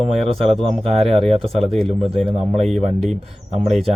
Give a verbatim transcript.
വേറെ സ്ഥലത്ത് നമുക്ക് ആരും അറിയാത്ത സ്ഥലത്ത് ചെല്ലുമ്പോഴത്തേനും നമ്മളെ ഈ വണ്ടിയും നമ്മുടെ ഈ